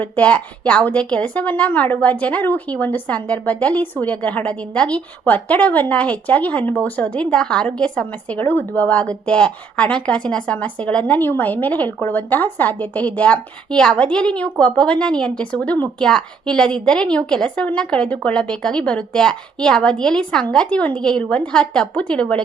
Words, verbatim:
ಯಾವುದೇ ಕೆಲಸವನ್ನ ಮಾಡುವ ಜನರು ಈ ಒಂದು ಸಂದರ್ಭದಲ್ಲಿ ಸೂರ್ಯಗ್ರಹಣದಿಂದಾಗಿ ಒತ್ತಡವನ್ನ ಹೆಚ್ಚಾಗಿ ಅನುಭವಿಸೋದ್ರಿಂದ ಆರೋಗ್ಯ ಸಮಸ್ಯೆಗಳು ಉದ್ಭವ ಆಗುತ್ತೆ. ಹಣಕಾಸಿನ ಸಮಸ್ಯೆಗಳನ್ನು ನೀವು ಮೈ ಮೇಲೆ ಹೇಳ್ಕೊಳ್ಳುವಂತಹ ಸಾಧ್ಯತೆ ಇದೆ. ಈ ಅವಧಿಯಲ್ಲಿ ನೀವು ಕೋಪವನ್ನು ನಿಯಂತ್ರಿಸುವುದು ಮುಖ್ಯ, ಇಲ್ಲದಿದ್ದರೆ ನೀವು ಕೆಲಸವನ್ನ ಕಳೆದುಕೊಳ್ಳಬೇಕಾಗಿ ಬರುತ್ತೆ. ಈ ಅವಧಿಯಲ್ಲಿ ಸಂಗಾತಿಯೊಂದಿಗೆ ಇರುವಂತಹ ತಪ್ಪು ತಿಳುವಳಿಕೆ